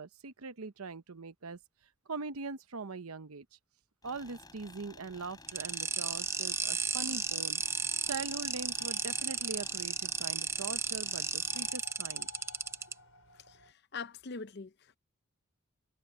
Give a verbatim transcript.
secretly trying to make us comedians from a young age. All this teasing and laughter and the chaos built a funny bond. Childhood names were definitely a creative kind of torture, but the sweetest kind. Absolutely.